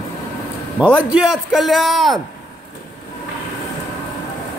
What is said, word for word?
Молодец, Колян!